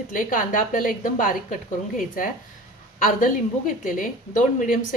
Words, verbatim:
घेतले, कांदा आपल्याला एकदम बारीक कट करून घ्यायचा आहे, अर्धा लिंबू घेतलेले, दोन मीडियम